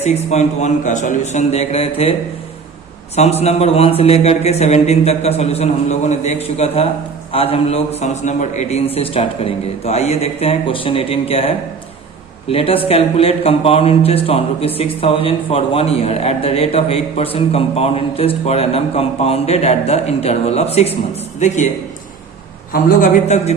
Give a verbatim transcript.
Six point one का solution देख रहे थे। सम्स नंबर वन से लेकर के सेवनटीन तक का सॉल्यूशन हम लोगों ने देख चुका था। आज हम लोग सम्स नंबर एटीन से स्टार्ट करेंगे। तो आइए देखते हैं क्वेश्चन एटीन क्या है। Let us calculate compound interest on rupees six thousand for one year at the rate of eight percent compound interest per annum compounded at the interval of six months. देखिए हम लोग अभी तक